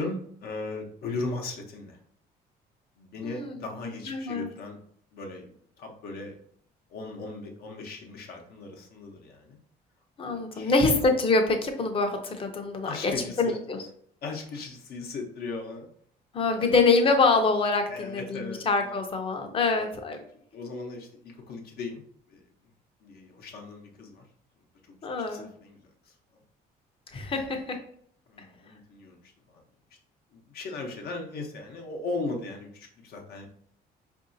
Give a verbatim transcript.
Eee, ölürüm hasretinle. Beni Hımm. daha geçmişe Evet. götüren, böyle, top, böyle, on on be on beş yirmi şarkının arasındadır yani. Anladım. Ne hissettiriyor peki bunu böyle hatırladığında? Aşk Geçmişe mi acısı. gidiyorsun? Aşk acısı hissettiriyor bana. Ha, bir deneyime bağlı olarak Evet, dinlediğin bir evet. şarkı o zaman. Evet, ay O zamanlar, işte, ilkokul ikideyim. Eee, bir hoşlandığım bir kız var. Çok güzel, işte, A! sınıfın en güzel kızı falan. Eee, onu dinliyorum, işte, falan. İşte, bir şeyler bir şeyler neyse yani. O olmadı yani küçüklük zaten.